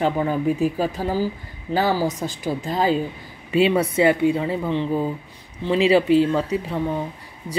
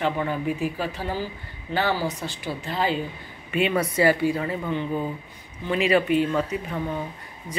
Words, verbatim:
श्रवण विधि कथनम नाम षष्ठोध्याय भीमस्यापि रणभंगो मुनिरपि मतिभ्रम